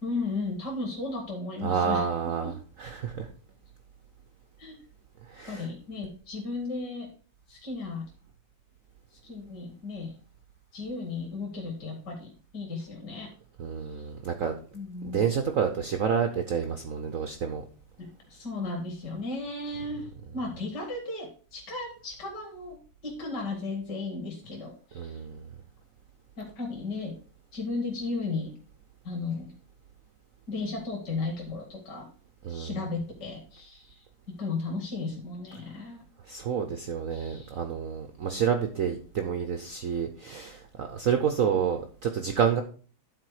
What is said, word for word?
うんうん、多分そうだと思います。やっあぱりね、自分で好きな、好きにね、自由に動けるってやっぱりいいですよね。ー、うん、なんかうん、電車とかだと縛られちゃいますもんね、どうしても。そうなんですよね。まあ手軽で近、近場を行くなら全然いいんですけど、うん、やっぱりね、自分で自由に、あの、電車通ってないところとかうん、調べて行くの楽しいですもんね。そうですよね。あの、まあ、調べていってもいいですし、あ、それこそちょっと時間が